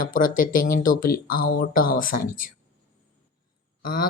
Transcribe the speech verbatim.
അപ്പുറത്തെ തെങ്ങിൻ തോപ്പിൽ ആ ഓട്ടം അവസാനിച്ചു. ആ